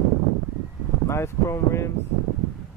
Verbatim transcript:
Nice chrome rims.